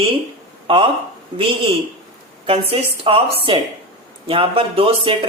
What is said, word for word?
of V E consists of set। यहाँ पर दो सेट